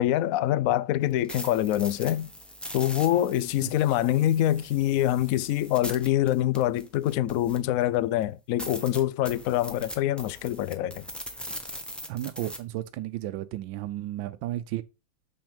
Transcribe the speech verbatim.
यार अगर बात करके देखें कॉलेज वालों से, तो वो इस चीज़ के लिए मानेंगे क्या कि हम किसी ऑलरेडी रनिंग प्रोजेक्ट पे कुछ इंप्रूवमेंट्स वगैरह कर दें, लाइक ओपन सोर्स प्रोजेक्ट पे काम करें? पर यार मुश्किल पड़ेगा ये। हमें ओपन सोर्स करने की ज़रूरत ही नहीं है। हम मैं बताऊँ एक चीज़,